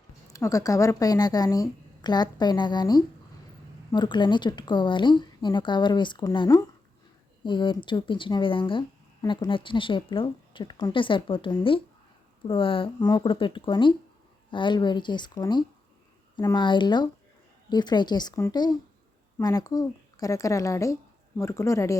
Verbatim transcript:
ఒక కవర్ పైన కానీ క్లాత్ పైన కానీ మురుకులని చుట్టుకోవాలి. నేను కవర్ వేసుకున్నాను. ఇవి చూపించిన విధంగా మనకు నచ్చిన షేప్లో చుట్టుకుంటే సరిపోతుంది. ఇప్పుడు మూకుడు పెట్టుకొని ఆయిల్ వేడి చేసుకొని మనం ఆయిల్లో డీప్ ఫ్రై చేసుకుంటే మనకు కరకరలాడే మురుకులు రెడీ.